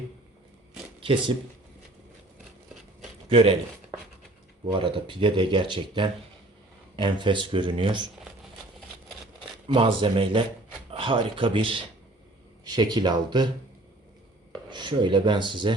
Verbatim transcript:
kesip görelim. Bu arada pide de gerçekten enfes görünüyor. Malzemeyle harika bir şekil aldı. Şöyle ben size